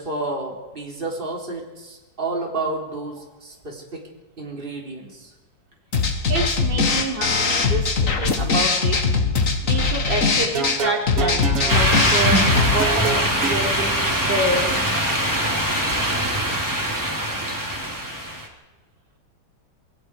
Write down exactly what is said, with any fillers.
For pizza sauce, it's all about those specific ingredients. It's making me hungry just thinking about it. We should actually start planning like uh, what next year there.